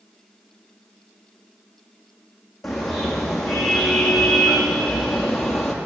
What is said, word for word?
(no speech)